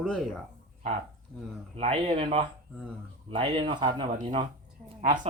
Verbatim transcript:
เลยล่ะครับเออไหลเลยเป็นบ่เออไหลเลยเนาะครับในวันนี้เนาะอ่ะ